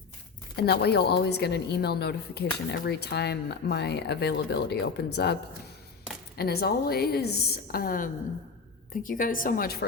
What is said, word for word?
And that way you'll always get an email notification every time my availability opens up. And as always, um, thank you guys so much for